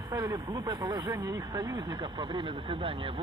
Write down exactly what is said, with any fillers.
Ставили в глупое положение их союзников во время заседания